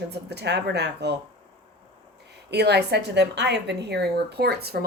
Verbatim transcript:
of the tabernacle. Eli said to them, I have been hearing reports from